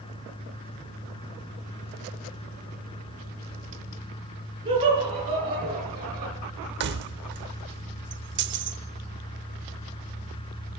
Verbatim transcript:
(no speech)